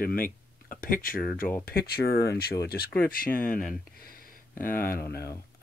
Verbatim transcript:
to make a picture, draw a picture and show a description, and uh, I don't know.